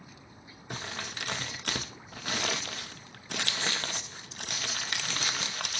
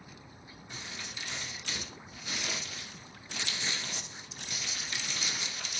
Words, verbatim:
(no speech)